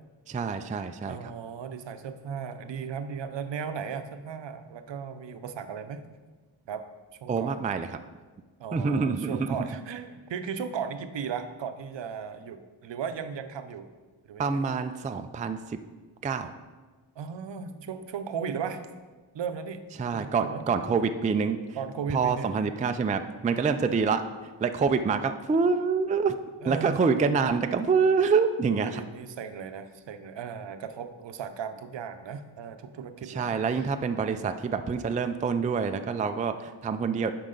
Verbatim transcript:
ใช่ใช่ใช่อ๋อครับดีไซน์เสื้อผ้าดีครับดีครับแล้วแนวไหนอะเสื้อผ้าแล้วก็มีอุปสรรคอะไรไหมครับช่วงโอ้ก่อนมากมายเลยครับ อ๋อช่วงก่อนคือคือช่วงก่อนนี่กี่ปีละก่อนที่จะหยุดหรือว่ายังยังทำอยู่หรือว่ายังไงประมาณสองพันสิบเก้าอ๋อช่วงช่วงโควิดหรือเปล่าเริ่มแล้วนี่ใช่ก่อนใช่ไหมก่อนโควิดปีนึงก่อนโควิพอดปีหนึ่งสองพันสิบเก้าใช่ไหมครับมันก็เริ่มจะดีละและโควิดมาก็ฟื้นเอแล้วก็โควิดก็อนานแต่ก็ฟื้นอย่างเงี้ยครับ นี่เซ็งเลยนะเซ็งเลยอ่ากระทบอุตสาหกรรมทุกอย่างนะอ่าทุกธุรกิจเลยใช่แล้วยิ่งถ้าเป็นบริษัทที่แบบเพิ่งจะเริ่มต้นด้วยแล้วก็เราก็ทำคนเดียว